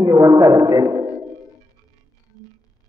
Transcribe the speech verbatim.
ನೀವು ಒಟ್ಟಾಗುತ್ತೆ